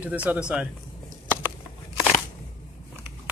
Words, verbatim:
to this other side.